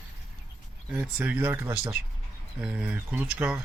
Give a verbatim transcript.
Evet sevgili arkadaşlar, e, kuluçka